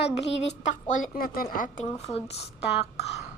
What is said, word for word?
Nag-restock ulit natin ating food stock.